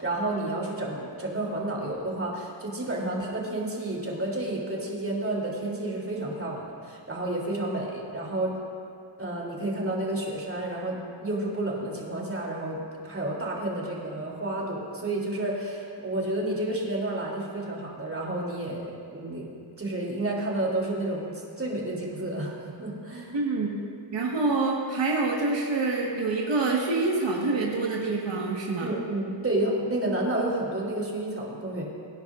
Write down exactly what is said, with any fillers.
然后你要是整整个环岛游的话，就基本上它的天气，整个这一个期间段的天气是非常漂亮的，然后也非常美，然后呃你可以看到那个雪山，然后又是不冷的情况下，然后还有大片的这个花朵，所以就是我觉得你这个时间段来的是非常好的，然后你也你就是应该看到的都是那种最美的景色。嗯，然后还有就是有一个薰衣草特别多的地方，是吗？嗯嗯，对，有那个南岛有很多那个薰衣草公园。